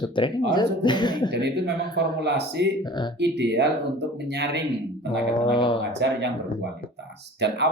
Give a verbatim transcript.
Dokter ini oh, dan itu memang formulasi uh-uh. ideal untuk menyaring tenaga-tenaga pengajar yang berkualitas dan